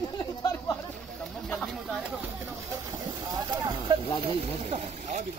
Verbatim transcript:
जल्दी